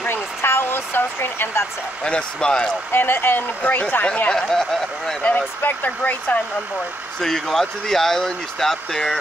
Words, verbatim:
Bring his towels, sunscreen, and that's it. And a smile. And a, and great time, yeah. Right on. And expect a great time on board. So you go out to the island, you stop there.